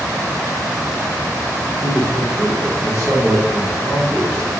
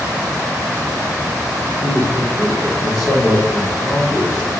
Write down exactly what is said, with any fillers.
You could conclude that with somewhat incongruous